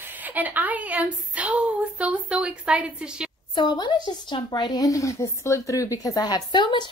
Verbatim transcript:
And I am so, so, so excited to share. So I want to just jump right in with this flip through because I have so much